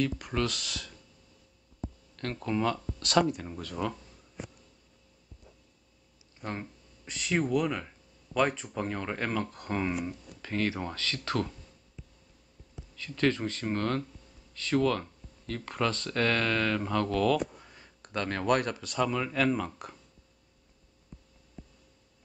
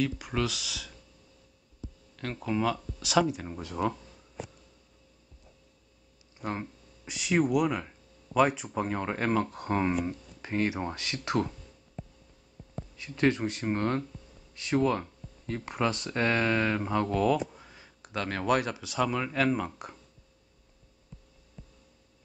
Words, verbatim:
이 플러스 엔, 삼이 되는 거죠. 그럼 씨 원을 y축 방향으로 n만큼 평행 이동한 씨 투, 씨 투의 중심은 씨 원 이 플러스 m 하고 그 다음에 y좌표 삼을 n만큼